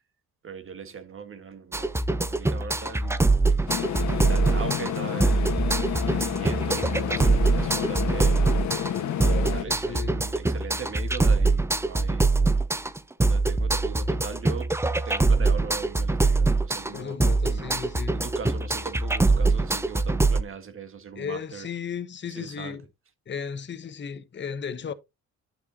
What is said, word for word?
Pero yo le decía, no, mira, no, ahorita ahora está en está en auge todo el y el- González es excelente médico, o sea, y no hay, o sea, tengo tengo total, yo tengo planeado lo del estudio, entonces Por digo, supuesto, sí, sí, sí. en tu caso, no sé, en tu, en tu caso, sí que vos también planeas hacer eso, hacer un Eh, máster sí, sí, sí, sí. interesante. Eh, sí, sí, sí. Eh, de hecho.